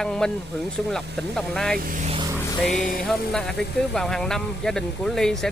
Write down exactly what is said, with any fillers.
An Minh, huyện Xuân Lộc, tỉnh Đồng Nai. Thì hôm nay thì cứ vào hàng năm gia đình của Ly sẽ